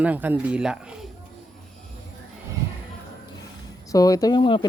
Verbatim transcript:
ng kandila. So ito yung mga